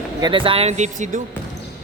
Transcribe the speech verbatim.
Ganda sana ng Dipsy Do.